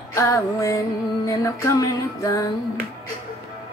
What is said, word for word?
I win and I'm coming it done.